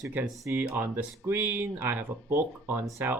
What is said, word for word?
you can see on the screen, I have a book on cell